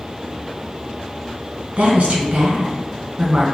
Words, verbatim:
That is too bad, remarked